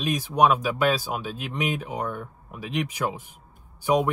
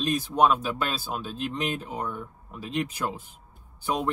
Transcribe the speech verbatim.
least one of the best on the Jeep Meet or on the Jeep shows. So we